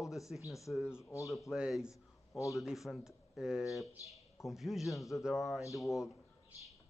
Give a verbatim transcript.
all the sicknesses, all the plagues, all the different uh, confusions that there are in the world.